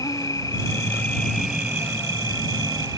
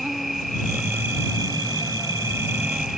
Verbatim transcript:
(no speech)